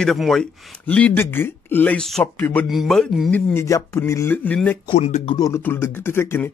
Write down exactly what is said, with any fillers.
def mooy lii dëgg lay soppi ba ba nit ñi jàpp ni li nekkoon dëgg doonatul dëgg te fekk ni